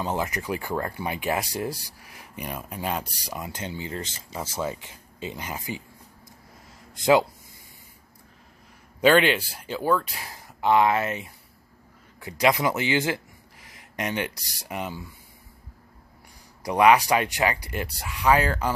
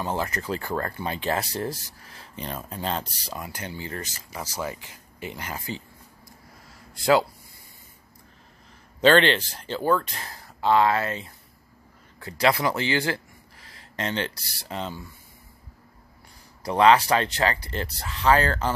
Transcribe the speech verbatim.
I'm electrically correct. My guess is, you know, and that's on ten meters. That's like eight and a half feet. So there it is. It worked. I could definitely use it. And it's, um, the last I checked, it's higher on